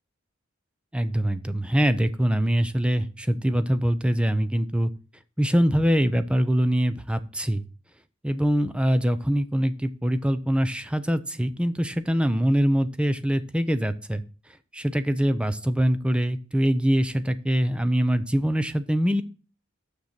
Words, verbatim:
একদম, একদম। হ্যাঁ, দেখুন আমি আসলে সত্যি কথা বলতে যে আমি কিন্তু ভীষণভাবে এই ব্যাপারগুলো নিয়ে ভাবছি এবং আ যখনই কোনো একটি পরিকল্পনা সাজাচ্ছি কিন্তু সেটা না মনের মধ্যে আসলে থেকে যাচ্ছে। সেটাকে যে বাস্তবায়ন করে একটু এগিয়ে সেটাকে আমি আমার জীবনের সাথে মিলিয়ে